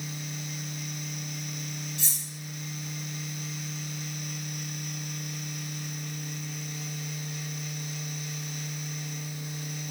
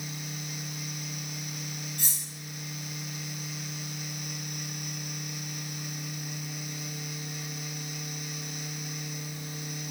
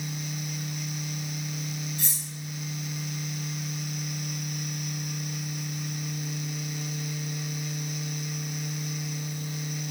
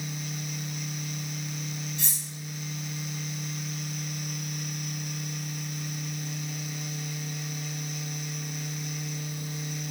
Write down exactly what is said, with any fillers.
(no speech)